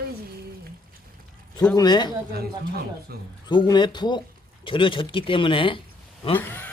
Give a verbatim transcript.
소금에 소금에 푹 절여졌기 때문에 어?